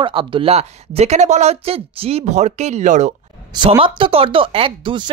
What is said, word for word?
আব্দুল্লাহ, যেখানে বলা হচ্ছে জি ভরকে লড়ো, সমাপ্ত কর দো এক दूसरे